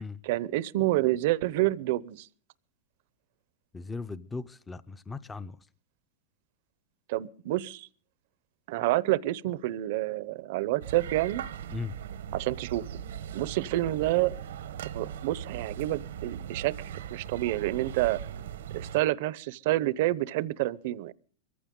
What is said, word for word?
مم. كان اسمه ريزيرفر دوجز. ريزيرف الدوجز؟ لا ما سمعتش عنه اصلا. طب بص، انا هبعت لك اسمه في ال- على الواتساب يعني مم. عشان تشوفه. بص الفيلم ده، بص هيعجبك بشكل مش طبيعي، لان انت ستايلك نفس ستايل بتاعي، بتحب تارانتينو يعني.